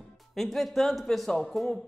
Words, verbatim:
Entretanto, pessoal, como